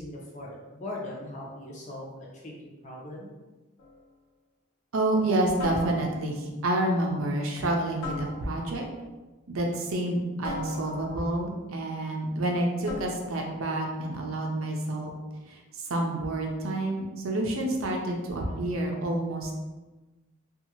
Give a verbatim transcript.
In the for- boredom help you solve a tricky problem? Oh, yes, definitely. I remember struggling with a project that seemed unsolvable, and when I took a step back and allowed myself some board time, solutions started to appear almost